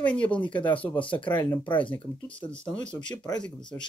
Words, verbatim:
не был никогда особо сакральным праздником. Тут становится вообще праздником совершенно